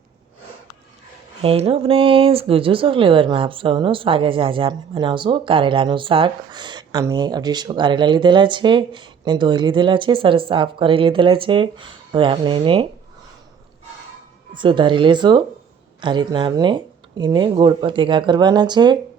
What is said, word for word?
Hello friends, ગુજુસો ફ્લેવરમાં આપ સૌનું સ્વાગત છે। આજે આપણે બનાવશું કારેલાનું શાક। અમે અઢીસો કારેલા લીધેલા છે ને ધોઈ લીધેલા છે, સરસ સાફ કરી લીધેલા છે। હવે આપણે એને સુધારી લઈશું। આ રીતના આપણે એને ગોળ પતેકા કરવાના છે।